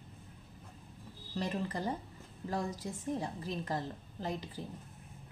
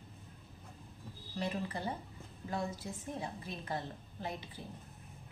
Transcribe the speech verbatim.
Maroon colour, blouse వచ్చేసి ఇలా green కలర్లో లైట్ గ్రీన్.